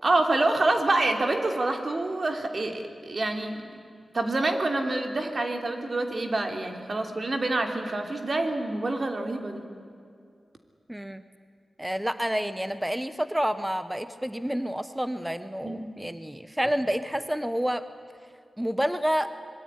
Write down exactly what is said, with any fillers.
آه، فاللي هو خلاص بقى يعني طَب أنتم اتفضحتوه خ آآ يعني طَب زمان كنا بنضحك علينا، طَب أنتم دلوقتي إيه بقى، يعني خلاص كلّنا بقينا عارفين، فما فيش داعي للمبالغة الرهيبة دي. إمم. آآ لأ، أنا يعني أنا بقى لي فترة ما بقيتش باجيب منّه أصلًا، لإنه إمم. يعني فعلًا بقيت حاسة إن هو مبالغة